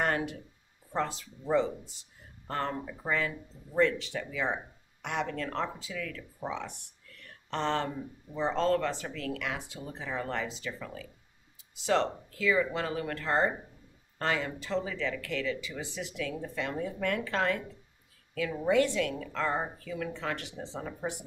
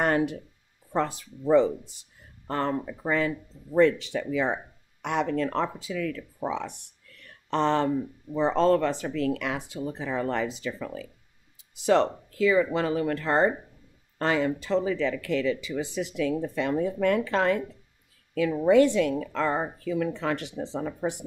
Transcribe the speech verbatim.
grand crossroads, um, a grand bridge that we are having an opportunity to cross, um, where all of us are being asked to look at our lives differently. So here at One Illumined Heart, I am totally dedicated to assisting the family of mankind in raising our human consciousness on a personal